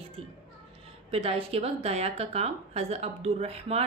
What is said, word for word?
थी। पैदाइश के वक्त दया का काम हज़रत अब्दुर्रहमान